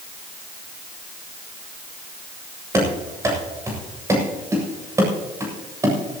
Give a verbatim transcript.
(no speech)